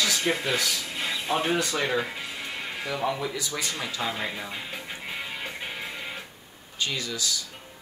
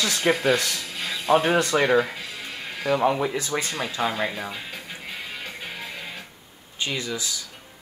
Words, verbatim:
Just skip this. I'll do this later. I'm, I'm, it's wasting my time right now. Jesus.